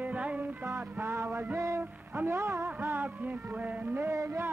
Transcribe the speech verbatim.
တိုင်းသာထားပါစေအများအပြည့်ွယ်နေရ